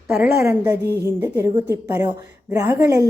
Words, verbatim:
ತರಳರಂದದಿ ಹಿಂದೆ ತಿರುಗುತ್ತಿಪ್ಪರೋ. ಗ್ರಹಗಳೆಲ್ಲ